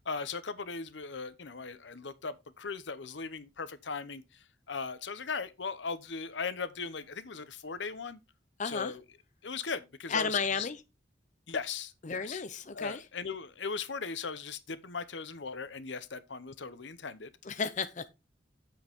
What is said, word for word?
Uh, so a couple of days, uh, you know, I, I looked up a cruise that was leaving, perfect timing. Uh, so I was like, all right, well, I'll do. I ended up doing like I think it was like a four day one. Uh-huh. So it was good because I Out of was just Miami? yes, Very yes, nice. uh, Okay. and it, wa- it was four days. So I was just dipping my toes in water, and yes, that pun was totally intended.